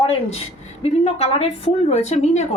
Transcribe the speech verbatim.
orange বিভিন্ন কালারের ফুল রয়েছে, মিনে